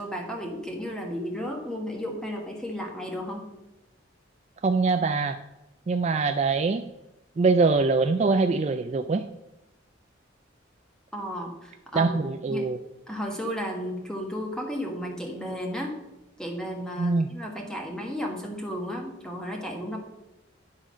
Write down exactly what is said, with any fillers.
Bà có bị kiểu như là bị rớt môn thể dục hay là phải thi lại đồ không? Không nha bà, nhưng mà đấy, bây giờ lớn tôi hay bị lười thể dục ấy. Ờ, Đang ờ, thử. Ừ. như, hồi xưa là trường tôi có cái vụ mà chạy bền á, chạy bền mà Ừ. kiểu là phải chạy mấy vòng sân trường á, trời ơi, nó chạy cũng đâu